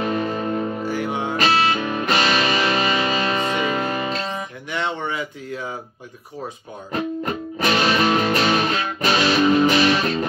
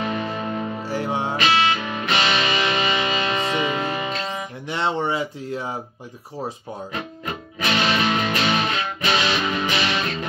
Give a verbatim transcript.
A minor, C, and now we're at the uh, like the chorus part.